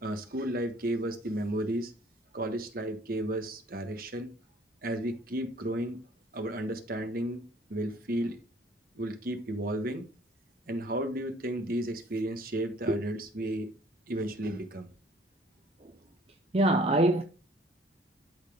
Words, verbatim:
Uh, school life gave us the memories, college life gave us direction. As we keep growing, our understanding will feel will keep evolving. And how do you think these experiences shape the adults we eventually become? Yeah, I